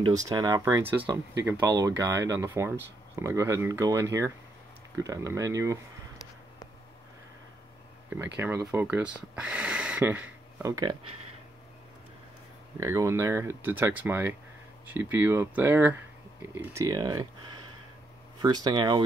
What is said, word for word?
Windows ten operating system. You can follow a guide on the forums. So I'm going to go ahead and go in here, go down the menu, get my camera to focus. Okay. I'm going to go in there, it detects my G P U up there, A T I. First thing I always